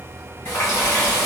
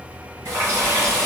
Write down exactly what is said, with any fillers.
(no speech)